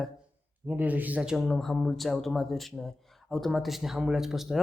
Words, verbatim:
nie dość, że się zaciągną hamulce automatyczne, automatyczny hamulec postojowy,